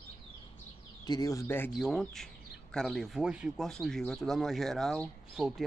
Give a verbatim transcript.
Tirei os bergues ontem, o cara levou e ficou a sujeira. Eu tô dando uma geral, soltei